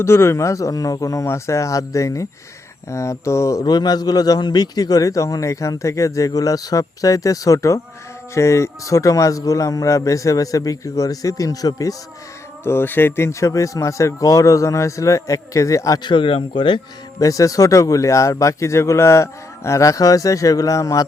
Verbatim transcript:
শুধু রুই মাছ, অন্য কোনো মাছে হাত দেয়নি। তো রুই মাছগুলো যখন বিক্রি করি তখন এখান থেকে যেগুলা সবচাইতে ছোট সেই ছোট মাছগুলো আমরা বেছে বেছে বিক্রি করেছি তিনশো পিস। তো সেই তিনশো পিস মাছের গড় ওজন হয়েছিল এক কেজি আটশো গ্রাম করে বেছে ছোটোগুলি, আর বাকি যেগুলা রাখা হয়েছে সেগুলা মাত্র